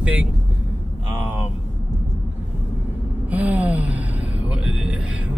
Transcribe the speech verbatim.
thing. Um,